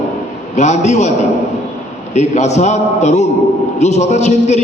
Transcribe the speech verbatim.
गांधीवादी एक असा तरुण जो स्वतः शेतकरी